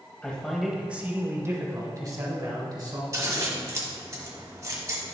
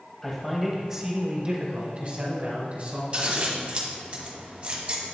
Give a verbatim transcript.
I find it exceedingly difficult to settle down to salt.